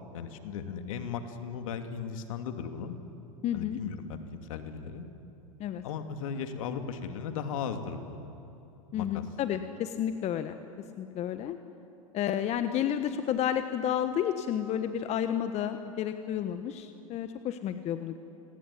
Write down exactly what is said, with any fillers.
Yani şimdi, hani, en maksimumu belki Hindistan'dadır bunun. Hı Hani, hı. bilmiyorum ben bilimsel verileri. Evet. Ama mesela yaş Avrupa şehirlerinde daha azdır bunun, Hı hı. makas. Tabii, kesinlikle öyle, kesinlikle öyle. Eee, yani gelir de çok adaletli dağıldığı için böyle bir ayrıma da gerek duyulmamış. Eee, çok hoşuma gidiyor bunu